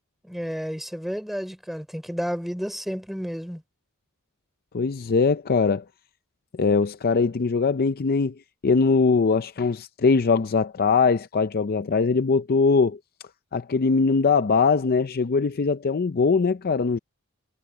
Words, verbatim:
É, isso é verdade, cara. Tem que dar a vida sempre mesmo. Pois é, cara. É, os caras aí tem que jogar bem, que nem ele no, acho que há uns três jogos atrás, quatro jogos atrás, ele botou aquele menino da base, né? Chegou, ele fez até um gol, né, cara? No...